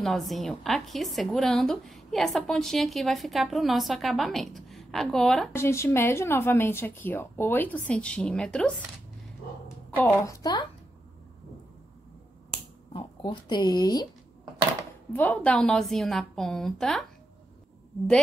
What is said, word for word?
nozinho aqui, segurando, e essa pontinha aqui vai ficar pro nosso acabamento. Agora, a gente mede novamente aqui, ó, oito centímetros, corta, ó, cortei, vou dar um nozinho na ponta,